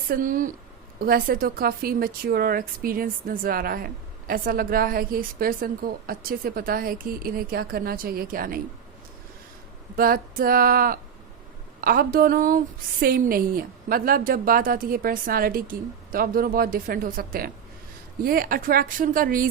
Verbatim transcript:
वैसे तो काफ़ी मैच्योर और एक्सपीरियंस नज़र आ रहा है। ऐसा लग रहा है कि इस पर्सन को अच्छे से पता है कि इन्हें क्या करना चाहिए क्या नहीं। बट uh, आप दोनों सेम नहीं है। मतलब जब बात आती है पर्सनालिटी की तो आप दोनों बहुत डिफरेंट हो सकते हैं। ये अट्रैक्शन का रीज़न